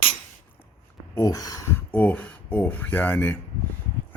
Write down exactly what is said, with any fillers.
Of of of yani